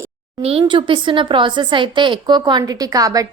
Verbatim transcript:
నేను చూపిస్తున్న ప్రాసెస్ అయితే ఎక్కువ క్వాంటిటీ కాబట్టి